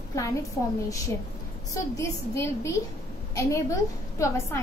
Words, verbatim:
planet formation. So this will be enable to our science